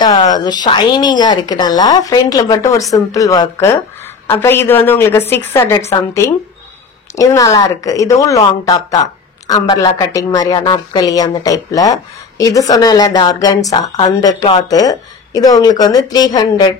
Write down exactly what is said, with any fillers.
ஷைனிங்கா இருக்கு. நல்லா ஃப்ரண்ட்ல மட்டும் ஒரு சிம்பிள் ஒர்க். அப்புறம் இது வந்து உங்களுக்கு சிக்ஸ் ஹண்ட்ரட் சம்திங். இது நல்லா இருக்கு. இதுவும் லாங் டாப் தான், அம்பர்லா கட்டிங் மாதிரியா நாற்களி அந்த டைப்ல. இது சொன்ன இந்த ஆர்கன்ஸா அந்த கிளாத். இது உங்களுக்கு வந்து த்ரீ ஹண்ட்ரட்